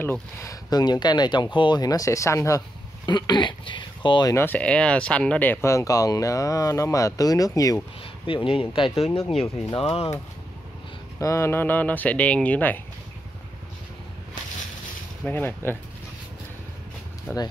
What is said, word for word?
luôn. Thường những cây này trồng khô thì nó sẽ xanh hơn. Khô thì nó sẽ xanh, nó đẹp hơn. Còn nó nó mà tưới nước nhiều, ví dụ như những cây tưới nước nhiều thì nó nó nó nó, nó sẽ đen như thế này. Mấy cái này đây. Ở đây